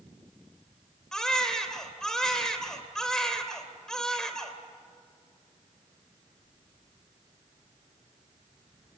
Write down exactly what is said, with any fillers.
(no speech)